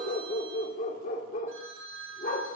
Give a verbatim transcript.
(no speech)